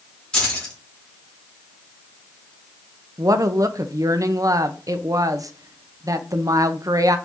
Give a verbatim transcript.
What a look of yearning love it was that the mild gray